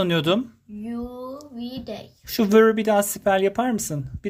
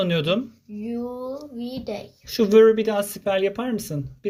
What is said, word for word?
kullanıyordum? You, we day. Şu verb'i bir daha spell yapar mısın? Bir